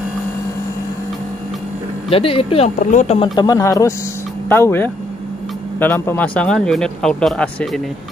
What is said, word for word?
Jadi itu yang perlu teman-teman harus tahu ya dalam pemasangan unit outdoor A C ini.